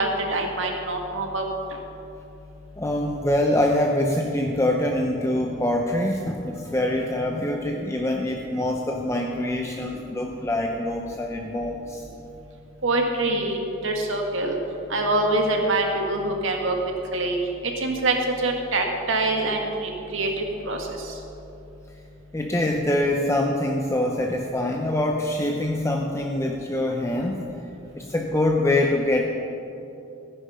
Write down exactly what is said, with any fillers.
that I might not know about? Um, well, I have recently gotten into pottery. It's very therapeutic, even if most of my creations look like lopsided bones. Poetry, that's so cool. I always admired people who can work with clay. It seems like such a tactile and cre- creative process. It is, there is something so satisfying about shaping something with your hands. It's a good way to get